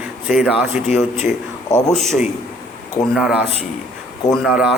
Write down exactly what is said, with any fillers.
সেই রাশিটি হচ্ছে অবশ্যই কন্যা রাশি। কন্যা রাশি